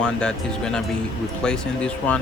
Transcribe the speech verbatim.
one that is gonna be replacing this one.